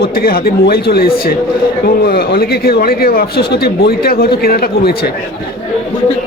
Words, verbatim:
প্রত্যেকের হাতে মোবাইল চলে এসছে এবং অনেকে অনেকে আফসোস করছে বইটা হয়তো কেনাটা কমেছে।